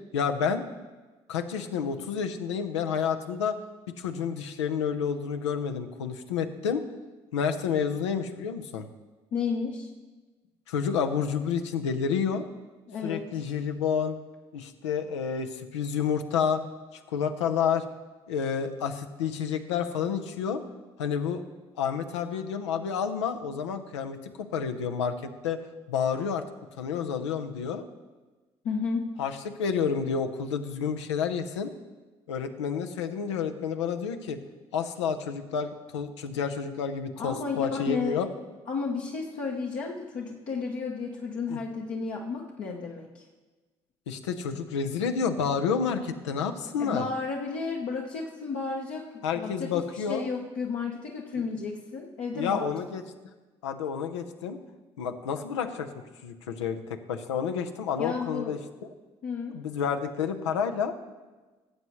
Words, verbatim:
Ya ben kaç yaşındayım? otuz yaşındayım. Ben hayatımda bir çocuğun dişlerinin öyle olduğunu görmedim. Konuştum ettim. Meğerse mevzu neymiş biliyor musun? Neymiş? Çocuk abur cubur için deliriyor. Evet. Sürekli jelibon, işte e, sürpriz yumurta, çikolatalar, e, asitli içecekler falan içiyor. Hani bu Ahmet abiye diyorum, abi alma, o zaman kıyameti koparıyor diyor. Markette bağırıyor, artık utanıyoruz, alıyorum diyor. Hı hı. Harçlık veriyorum diyor, okulda düzgün bir şeyler yesin. Öğretmenine söyledim diyor, öğretmeni bana diyor ki asla çocuklar to- diğer çocuklar gibi tost Ama poğaça yani, yemiyor. Ama bir şey söyleyeceğim de çocuk deliriyor diye çocuğun her dediğini yapmak ne demek? İşte çocuk rezil ediyor, bağırıyor markette, ne E, yapsınlar? bağırabilir, bırakacaksın, bağıracak. Herkes Yapacak hiçbir bakıyor. şey yok. Bir markete götürmeyeceksin. Evde Ya bağır. onu geçtim. Hadi onu geçtim. Bak nasıl bırakacaksın küçücük çocuğu tek başına? Onu geçtim. Anaokulunda Yahu. işte Hı. biz verdikleri parayla